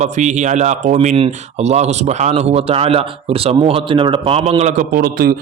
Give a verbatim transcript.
ഫഫീഹി അലാ ഖൗമിൻ, അല്ലാഹു സുബ്ഹാനഹു വ തആല ഒരു സമൂഹത്തിന് അവരുടെ പാപങ്ങളൊക്കെ പുറത്ത്